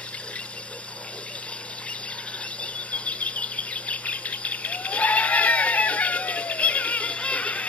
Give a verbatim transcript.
(no speech)